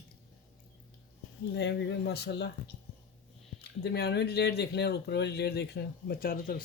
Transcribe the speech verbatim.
ले वीडियो माशाल्लाह दरमियान वाली लेयर देखने और ऊपर वाली लेयर देखने मैं चारों तरफ